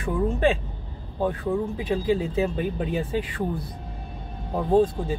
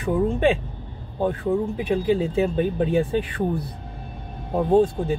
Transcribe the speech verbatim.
showroom पे और showroom पे चल के लेते हैं भाई बढ़िया से शूज़ और वो उसको देते